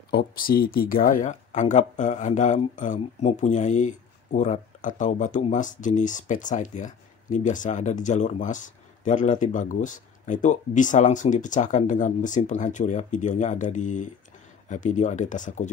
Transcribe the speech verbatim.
Opsi tiga ya, anggap uh, Anda uh, mempunyai urat atau batu emas jenis petzite ya. Ini biasa ada di jalur emas, dia relatif bagus. Nah itu bisa langsung dipecahkan dengan mesin penghancur ya. Videonya ada di uh, video ada tas aku juga.